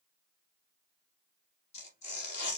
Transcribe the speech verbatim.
(no speech)